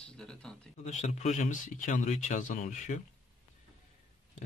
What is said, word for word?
sizlere tanıtayım. Arkadaşlar projemiz iki Android cihazdan oluşuyor.